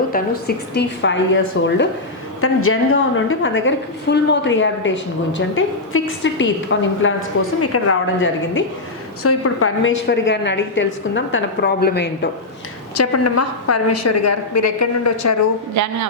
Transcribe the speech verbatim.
తను sixty five years old. తను జన్గా నుండి మన దగ్గరికి ఫుల్ మౌత్ రీహాబిలిటేషన్ గురించి అంటే ఫిక్స్డ్ టీత్ ఆన్ ఇంప్లాంట్స్ కోసం ఇక్కడ రావడం జరిగింది. సో ఇప్పుడు పరమేశ్వరి గారిని అడిగి తెలుసుకుందాం తన ప్రాబ్లం ఏంటో. చెప్పండి అమ్మా పరమేశ్వరి గారు, మీరు ఎక్కడి నుండి వచ్చారు? జనగాం.